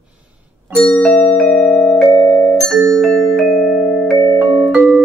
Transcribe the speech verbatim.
(no speech)